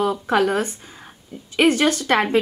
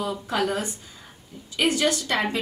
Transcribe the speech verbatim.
colors is just a tad bit